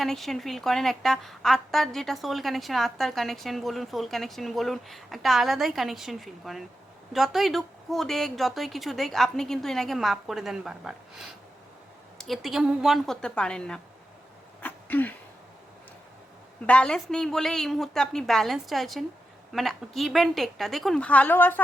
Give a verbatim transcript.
Connection feel করেন, একটা আত্মার যেটা সোল কানেকশন, আত্মার কানেকশন বলুন, সোল কানেকশন বলুন, একটা আলাদাই কানেকশন ফিল করেন। যতই দুঃখ দেখ, যতই কিছু দেখ, আপনি কিন্তু এনাকে মাফ করে দেন বারবার, এর থেকে মুভ অন করতে পারেন না। ব্যালেন্স নেই বলে এই মুহূর্তে আপনি ব্যালেন্স চাইছেন, মানে গিভ অ্যান্ড টেকটা দেখুন। ভালোবাসা